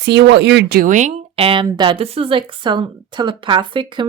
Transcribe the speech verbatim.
see what you're doing, and that this is like some telepathic communication